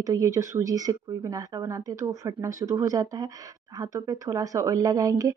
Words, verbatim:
तो ये जो सूजी से कोई भी नाश्ता बनाते हैं तो वो फटना शुरू हो जाता है। हाथों पे थोड़ा सा ऑयल लगाएंगे